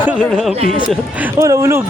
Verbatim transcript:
Piso. Oh, nahulog.